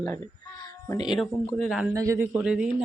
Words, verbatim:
লাগে। মানে এরকম করে রান্না যদি করে দিই না